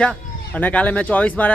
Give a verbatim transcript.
અને કાલે મેં ચોવીસ મારા